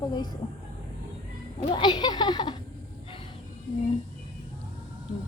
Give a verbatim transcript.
pa guys, oh. Aba, ay. Hmm.